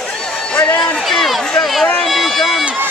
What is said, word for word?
Right down the field. You got to learn to do something.